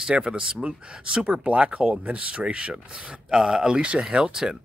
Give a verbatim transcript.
stand for the Super Black Hole Administration. Uh, Alicia Hilton